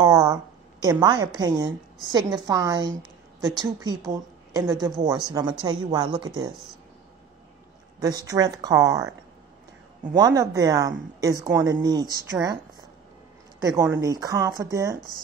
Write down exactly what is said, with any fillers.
are, in my opinion, signifying the two people in the divorce. And I'm going to tell you why. Look at this. The strength card. One of them is going to need strength. They're going to need confidence.